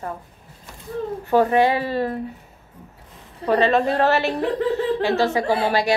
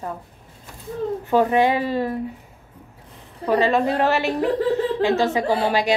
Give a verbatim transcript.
forré, el, forré los libros del I N M I. Entonces como me quedé